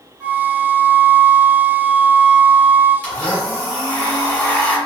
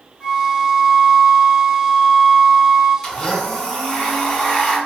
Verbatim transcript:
(no speech)